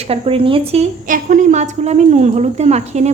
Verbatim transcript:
পরিষ্কার করে নিয়েছি। এখন এই মাছগুলো আমি নুন হলুদ দিয়ে মাখিয়ে নেব।